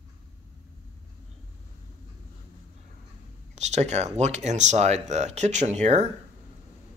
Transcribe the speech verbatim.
Let's take a look inside the kitchen here.